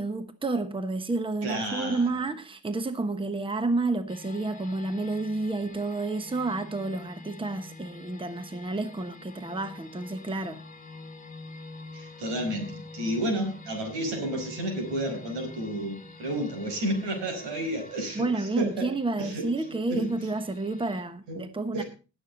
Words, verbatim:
productor, por decirlo de una Claro. forma, entonces como que le arma lo que sería como la melodía y todo eso a todos los artistas eh, internacionales con los que trabaja. Entonces, claro, Totalmente. Y bueno, a partir de esa conversación es que pude responder tu pregunta, porque si no, no la sabía. bueno, bien, ¿quién iba a decir que esto te iba a servir para después una